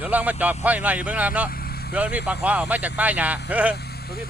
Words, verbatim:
เดี๋ยวลองมาจอบค่อยหน่อยเบิ่งนะครับเนาะเพื่อมีปลาคว้าออกมาจากป้ายหญ้า